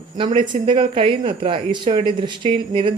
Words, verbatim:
നമ്മുടെ ചിന്തകൾ കഴിയുന്നത്ര ഈശോയുടെ ദൃഷ്ടിയിൽ നിരന്തരം